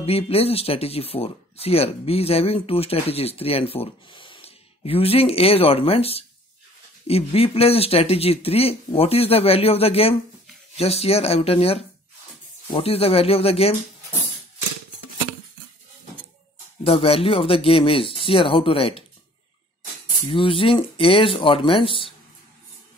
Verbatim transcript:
B plays strategy four. See here, B is having two strategies, three and four. Using A's oddments, if B plays strategy three, what is the value of the game? Just here, I have written here. What is the value of the game? The value of the game is, see here how to write. Using A's oddments,